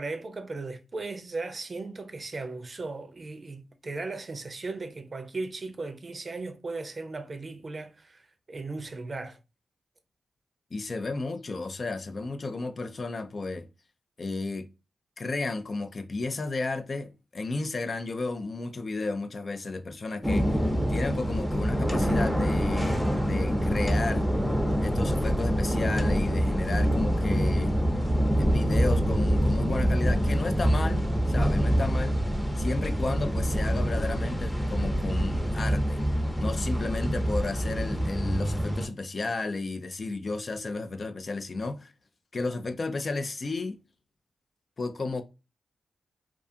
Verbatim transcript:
época, pero después ya siento que se abusó y, y te da la sensación de que cualquier chico de quince años puede hacer una película en un celular. Y se ve mucho, o sea, se ve mucho como personas pues eh, crean como que piezas de arte. En Instagram yo veo muchos videos muchas veces de personas que tienen pues, como que una capacidad de, de crear estos efectos especiales y de generar como que videos con, con muy buena calidad, que no está mal, ¿sabes? No está mal, siempre y cuando pues se haga verdaderamente como con arte, no simplemente por hacer el- el- los efectos especiales y decir yo sé hacer los efectos especiales, sino que los efectos especiales sí, pues como